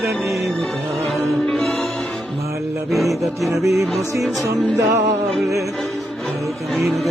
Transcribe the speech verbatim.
Mas la vida tiene abismos insondables, hay caminos